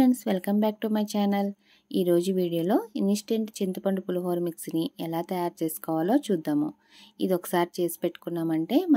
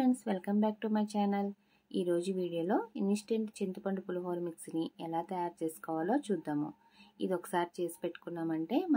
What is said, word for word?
Friends, welcome back to my channel. ఈరోజు వీడియోలో instant చింతపండు పులిహోర మిక్స్ని ఎలా తయారు చేసుకోవాలో చూద్దాము. ఇది ఒకసారి చేసి పెట్టుకున్నామంటే